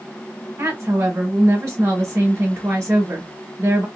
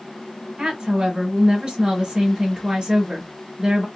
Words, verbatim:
Cats, however, will never smell the same thing twice over, thereby